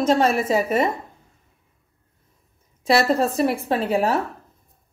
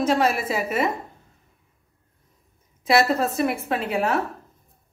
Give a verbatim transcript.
கொஞ்சம் அதில் சேர்க்கு சேர்த்து ஃபஸ்ட்டு மிக்ஸ் பண்ணிக்கலாம்.